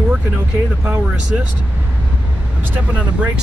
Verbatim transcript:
Working okay, the power assist. I'm stepping on the brakes